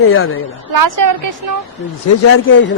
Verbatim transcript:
Last ఎవరికి వేసినావు? శేషారికి వేసిన.